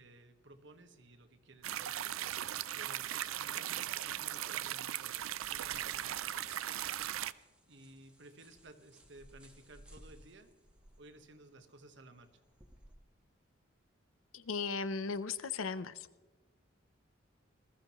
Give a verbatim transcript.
que propones y lo que quieres. Y prefieres este, planificar todo el día o ir haciendo las cosas a la marcha. Eh, me gusta hacer ambas.